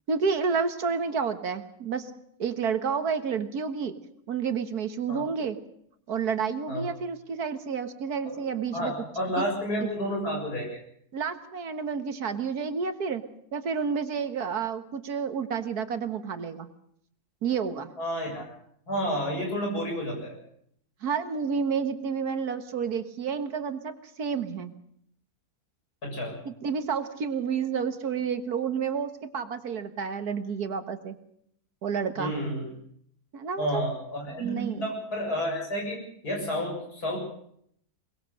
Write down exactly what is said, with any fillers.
क्योंकि love story में क्या होता है, बस एक लड़का होगा, एक लड़की होगी, उनके बीच में इश्यूज हाँ होंगे और लड़ाई होगी, या हाँ फिर उसकी साइड से या उसकी साइड से, या बीच में हाँ, कुछ और लास्ट में वो दोनों साथ हो जाएंगे। लास्ट में एंड में उनकी शादी हो जाएगी, या फिर या फिर उनमें से एक आ, कुछ उल्टा सीधा कदम उठा लेगा, ये होगा। हाँ यार, हाँ ये थोड़ा बोरिंग हो जाता है। हर मूवी में जितनी भी मैंने लव स्टोरी देखी है, इनका कंसेप्ट सेम है। अच्छा। कितनी भी साउथ की मूवीज लव स्टोरी देख लो, उनमें वो उसके पापा से लड़ता है, लड़की के पापा से, वो लड़का, हम्म। है ना, मतलब हाँ और नहीं। मतलब पर अ, ऐसा है कि यार साउथ साउथ